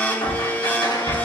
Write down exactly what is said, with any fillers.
(no speech)